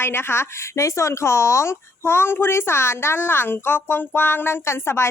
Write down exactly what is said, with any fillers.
นะคะในส่วนของห้องผู้โดยสารด้านหลังก็กว้างๆนั่งกันสบาย